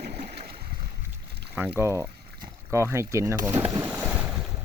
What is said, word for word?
มันก็ก็ให้กินนะผม